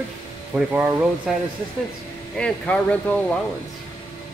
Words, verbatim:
twenty-four hour roadside assistance, and car rental allowance.